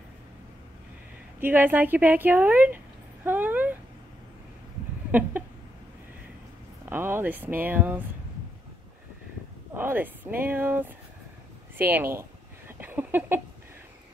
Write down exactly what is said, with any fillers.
Do you guys like your backyard? Huh? All the smells. All the smells. Sammy.